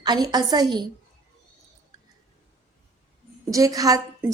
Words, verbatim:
आणि असंही जे खात